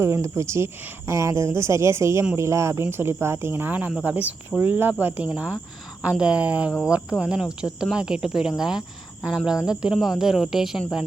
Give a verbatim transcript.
விழுந்து போச்சு. அதை வந்து சரியாக செய்ய முடியல அப்படின்னு சொல்லி பார்த்தீங்கன்னா நம்மளுக்கு அப்படியே ஃபுல்லாக பார்த்தீங்கன்னா அந்த ஒர்க்கு வந்து நமக்கு சுத்தமாக கெட்டு போயிடுங்க. நம்மளை வந்து திரும்ப வந்து ரொட்டேஷன் பண்ணுற